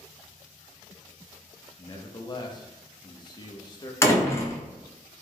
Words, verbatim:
Nevertheless, you see, it was